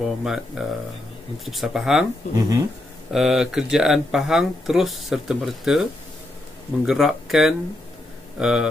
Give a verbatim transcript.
Hormat uh, Menteri Besar Pahang, mm-hmm. uh, kerjaan Pahang terus serta-merta menggerakkan uh,